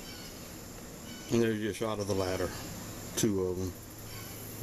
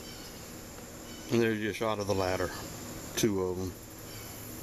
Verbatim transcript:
And there's your shot of the ladder. Two of them.